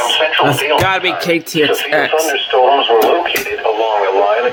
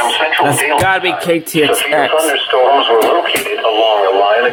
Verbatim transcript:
That's gotta be K T X X. Thunderstorms were located along the line.